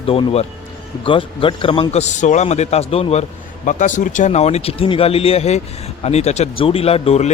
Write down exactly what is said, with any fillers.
दोनवर गट गट क्रमांक सोळामध्ये तास दोनवर बकासूरच्या नावाने चिठ्ठी निघालेली आहे आणि त्याच्या जोडीला डोरले